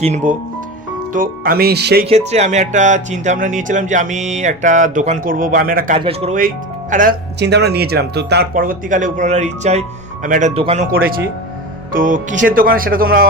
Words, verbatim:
কিনবো। তো আমি সেই ক্ষেত্রে আমি একটা চিন্তাভাবনা নিয়েছিলাম যে আমি একটা দোকান করব বা আমি একটা কাজবাজ করবো, এই একটা চিন্তাভাবনা নিয়েছিলাম। তো তার পরবর্তীকালে উপরওয়ালার ইচ্ছায় আমি একটা দোকানও করেছি। তো কিসের দোকান সেটা তোমরা